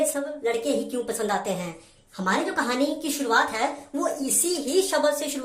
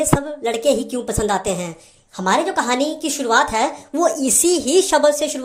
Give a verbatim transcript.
सब लड़के ही क्यों पसंद आते हैं। हमारे जो कहानी की शुरुआत है वो इसी ही शब्द से शुरू